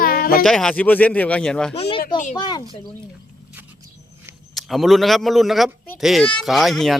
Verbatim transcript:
มันใจหาสิบเปอร์เซ็นต์เทียบกับเหียนวะมันไม่ตกบ้านเอามาลุ้นนะครับมาลุ้นนะครับเทพขาเหียน